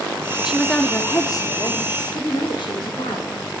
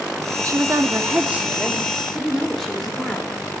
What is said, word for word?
She was under a head, sir. I didn't think she was about.